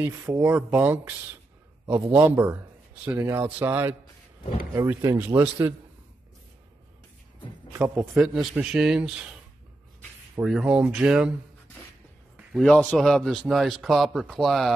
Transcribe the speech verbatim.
Four bunks of lumber sitting outside. Everything's listed. A couple fitness machines for your home gym. We also have this nice copper clad